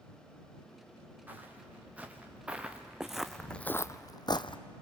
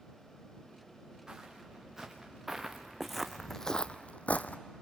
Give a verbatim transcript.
(no speech)